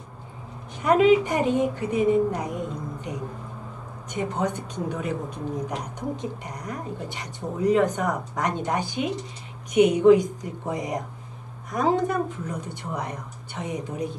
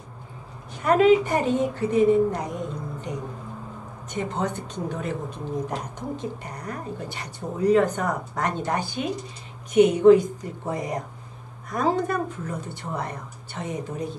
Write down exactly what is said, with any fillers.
하늘타리의 그대는 나의 인생, 제 버스킹 노래곡입니다. 통기타 이거 자주 올려서 많이 다시 귀에 익어 있을 거예요. 항상 불러도 좋아요. 저의 노래기